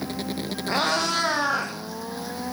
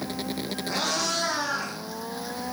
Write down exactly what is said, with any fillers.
(no speech)